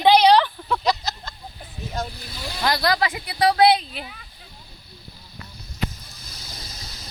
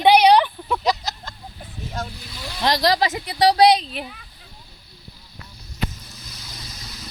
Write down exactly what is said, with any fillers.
Dayo. Siaw ni mo. Hago pasit yung tubig.